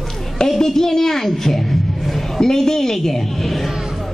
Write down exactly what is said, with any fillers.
e detiene anche le deleghe